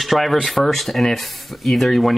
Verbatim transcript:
drivers first, and if either when